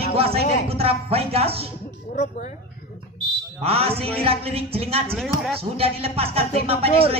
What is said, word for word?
dikuasai dari Putra Vaigas. Masih lirak-lirik, jelingat jelinguk, sudah dilepaskan terima pendek.